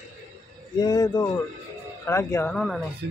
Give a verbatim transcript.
ये तो खड़ा किया ना उन्होंने।